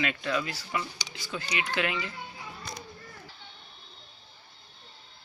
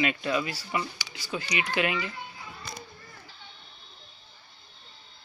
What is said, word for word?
Connect है। अब इस अपन इसको हीट करेंगे।